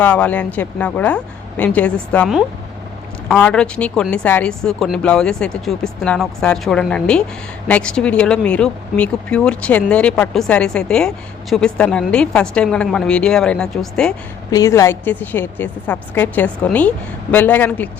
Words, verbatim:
కావాలి అని చెప్పినా కూడా మేము చేసిస్తాము. ఆర్డర్ వచ్చినాయి కొన్ని శారీస్, కొన్ని బ్లౌజెస్ అయితే చూపిస్తున్నాను, ఒకసారి చూడండి. నెక్స్ట్ వీడియోలో మీరు మీకు ప్యూర్ చందేరి పట్టు శారీస్ అయితే చూపిస్తానండి. ఫస్ట్ టైం కనుక మన వీడియో ఎవరైనా చూస్తే ప్లీజ్ లైక్ చేసి, షేర్ చేసి, సబ్స్క్రైబ్ చేసుకొని బెల్ ఐకాన్ క్లిక్